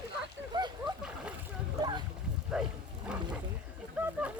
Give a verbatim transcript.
Дай.